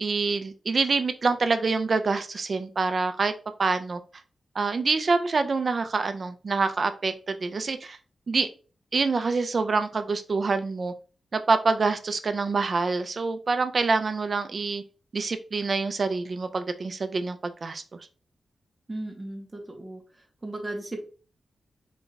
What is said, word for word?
i ililimit lang talaga yung gagastusin para kahit papaano, ah, hindi siya masyadong nakakaano, nakakaapekto din. Kasi hindi yun nga kasi sobrang kagustuhan mo, napapagastos ka ng mahal. So, parang kailangan mo lang i-disiplina yung sarili mo pagdating sa ganyang paggastos. Mm, totoo. Kumbaga disip